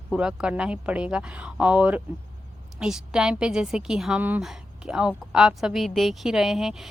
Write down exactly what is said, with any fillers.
पूरा करना ही पड़ेगा। और इस टाइम पे जैसे कि हम आप सभी देख ही रहे हैं